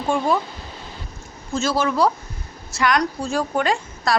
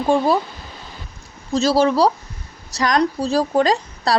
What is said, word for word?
করব, পুজো করব, ছান পুজো করে তার